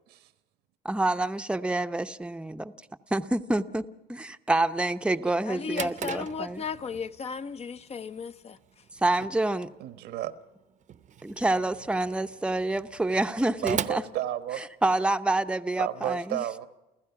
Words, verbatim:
حالا میشه بیای بشینی لطفا قبل اینکه گوه ولی زیادی یکتا رو مد بخوری. نکن، یکتا همینجوری فیمسه. سم جون جونم کلاس فرند استوری پویانو من باش دیدم دعوا حالا بعد بیا من باش پایین دعوا